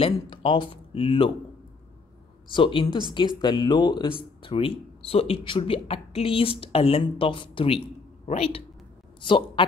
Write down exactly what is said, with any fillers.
length of low. So in this case the low is three, so it should be at least a length of three, right? So at